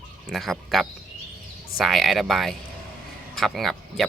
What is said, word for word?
นะครับกับสายไอระบายพับงับอย่า